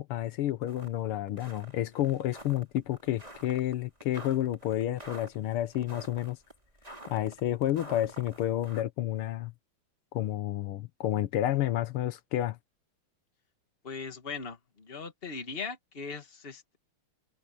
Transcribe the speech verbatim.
a ese videojuego, no, la verdad no. Es como, es como un tipo que, ¿qué, qué juego lo podría relacionar así más o menos a ese juego para ver si me puedo dar como una, como, como enterarme más o menos qué va? Pues bueno, yo te diría que es este.